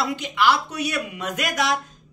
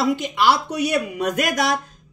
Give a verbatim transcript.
हूं कि आपको ये मजेदार